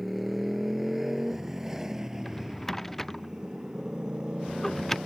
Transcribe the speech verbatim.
(no speech)